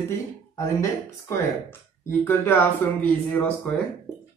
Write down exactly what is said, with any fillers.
അതിന്റെ square equal to half M V zero square